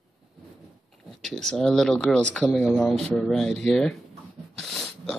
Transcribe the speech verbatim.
Okay, so our little girl's coming along for a ride here.